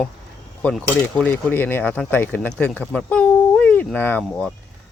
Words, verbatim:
คนโคเรโคเรโคเรเนี่ยเอาทั้งไตขึ้นทั้งเทิงครับมันปุ้ยน้ำออก